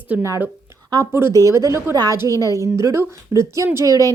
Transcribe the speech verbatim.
చేస్తున్నాడు. అప్పుడు దేవతలకు రాజైన ఇంద్రుడు మృత్యుంజయుడైన